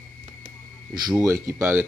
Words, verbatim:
Jour qui paraît